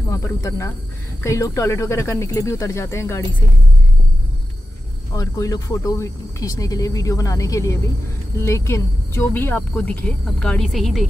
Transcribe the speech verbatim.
वहाँ पर उतरना। कई लोग टॉयलेट वगैरह करने के लिए भी उतर जाते हैं गाड़ी से, और कोई लोग फ़ोटो खींचने के लिए, वीडियो बनाने के लिए भी। लेकिन जो भी आपको दिखे आप गाड़ी से ही देखिए।